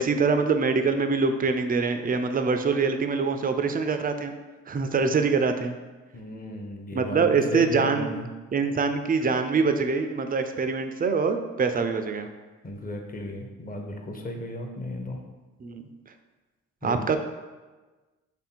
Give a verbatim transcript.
इसी तरह मतलब मेडिकल में भी लोग ट्रेनिंग दे रहे हैं, या मतलब वर्चुअल रियलिटी में लोगों से ऑपरेशन कराते हैं सर्जरी कराते हैं। मतलब इससे जान इंसान की जान भी बच गई, मतलब एक्सपेरिमेंट से, और पैसा भी बच गया। Exactly exactly. बात बिल्कुल सही कही आपने। ये तो आपका